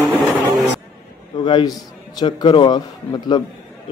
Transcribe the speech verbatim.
तो guys check करो आप, मतलब